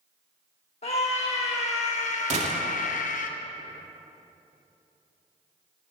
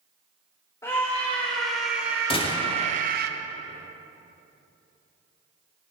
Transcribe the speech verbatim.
(no speech)